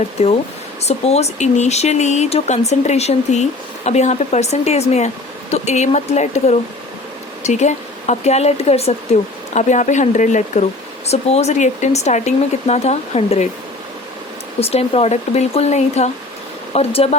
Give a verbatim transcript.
सकते हो। Suppose initially जो कंसंट्रेशन थी अब यहाँ पे परसेंटेज में है तो ए मत लेट करो, ठीक है। आप क्या लेट कर सकते हो, आप यहाँ पे हंड्रेड लेट करो। सपोज रिएक्टेंट स्टार्टिंग में कितना था, हंड्रेड, उस टाइम प्रोडक्ट बिल्कुल नहीं था, और जब